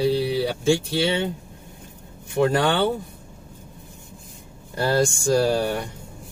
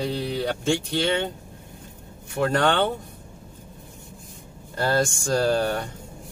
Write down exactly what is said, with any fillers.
update here for now, as uh,